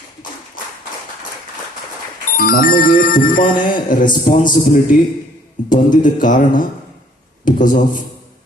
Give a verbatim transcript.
ನಮಗೆ ತುಂಬಾನೇ ರೆಸ್ಪಾನ್ಸಿಬಿಲಿಟಿ ಬಂದಿದ್ದ ಕಾರಣ ಬಿಕಾಸ್ ಆಫ್